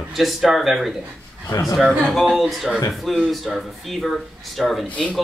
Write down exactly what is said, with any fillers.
Just starve everything. Starve of cold, starve of flu, starve of fever, starve an ankle